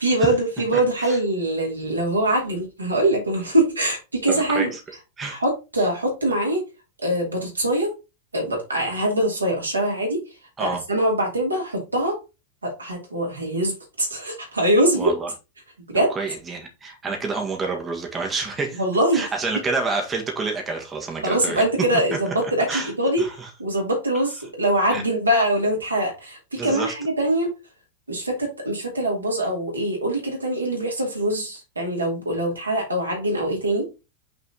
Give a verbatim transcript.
في برضه في برضه حل لو هو عجن هقول لك. في كذا طب حل. كويس كويس. حط حط معاه آه، بطاطسايه. آه، بط- هات بطاطسايه قشرها عادي، اه قسمها اربع تربع، حطها. هت هو هيظبط. هيظبط والله. طب بجد. كويس دي. انا كده هقوم اجرب الرز كمان شويه. والله. عشان لو كده بقى قفلت كل الاكلات خلاص، انا كده خلاص يبقى تمام. انت كده ظبطت الاكل الايطالي وظبطت الرز لو عجن بقى ولو اتحرق. في كمان بالظبط. حاجه تانية، مش فاكره مش فاكره لو باظ او ايه. قولي كده تاني ايه اللي بيحصل في الرز، يعني لو لو اتحرق او عجن او ايه تاني.